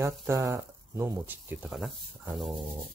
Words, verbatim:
宮田の餅って言ったかな、あの